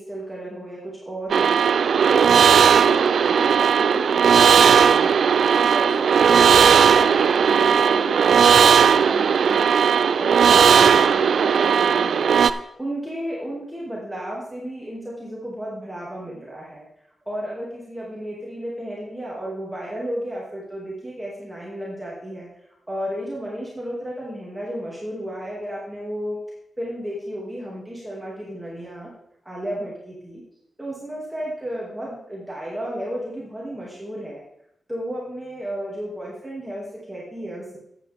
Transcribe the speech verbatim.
Pastel colour हो या कुछ और उनके उनके बदलाव से भी इन सब चीज़ों को बहुत बढ़ावा मिल रहा है। और अगर किसी अभिनेत्री ने पहन लिया और वो वायरल हो गया, फिर तो देखिए कैसी लाइन लग जाती है। और ये जो मनीष मल्होत्रा का लहंगा जो मशहूर हुआ है, अगर आपने वो फ़िल्म देखी होगी हम्टी शर्मा की दुल्हनिया, आलिया भट्ट की थी, तो उसमें उसका एक बहुत डायलॉग है वो जो कि बहुत ही मशहूर है। तो वो अपने अ, जो बॉयफ्रेंड है उससे कहती है उस